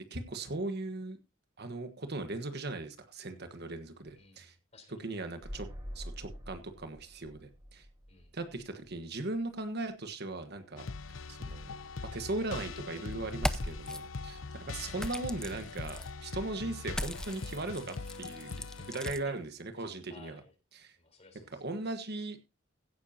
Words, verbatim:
で、結構そういう、あの、ことの連続じゃないですか。選択の連続で。うん。確かに。時にはなんかちょ、そう、直感とかも必要で。っうん。てなってきた時に自分の考えとしては、なんか、その、まあ、手相占いとかいろいろありますけれども、なんかそんなもんでなんか人の人生本当に決まるのかっていう疑いがあるんですよね、個人的には。はい。まあ、それはなんかそうですね。同じ